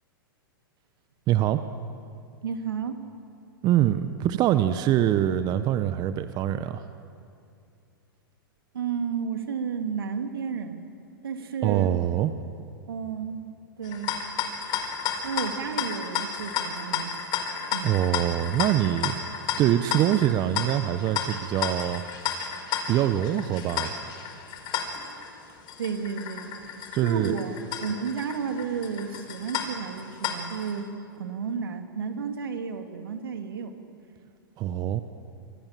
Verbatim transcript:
你好。你好，嗯，不知道你是南方人还是北方人啊？嗯，我是南边人，但是，哦。嗯，对，因为我家里人是北方人，嗯，哦，那你对于吃东西上应该还算是比较比较融合吧？对对对，像就是，我我们家的话，就是喜欢吃啥就吃啥，就是可能南南方菜也有，北方菜也有，哦，